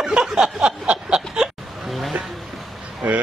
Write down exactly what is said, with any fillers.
มีไหม